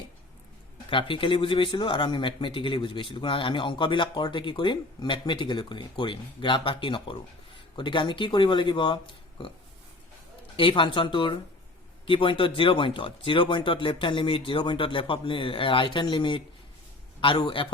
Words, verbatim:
গ্ৰাফিক্যালি বুজি পাইছিলো আৰু আমি ম্যাথমেটিক্যালি বুজি পাইছিলো কাৰণ আমি অংকবিলাক কৰতে কি কৰিম ম্যাথমেটিক্যালি কৰিম গ্ৰাফ আঁকি নকৰো গতিকে আমি কি কৰিব লাগিব এই ফাংশনটোৰ কি পইণ্টত জিৰ' পইণ্টত জিৰ' পইণ্টত লেফট হ্যান্ড লিমিট জিৰ' পইণ্টত লেফট ৰাইট হ্যান্ড লিমিট আৰু